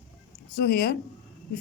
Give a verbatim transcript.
So here